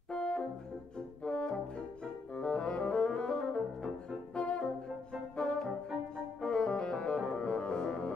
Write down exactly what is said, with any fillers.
(no speech)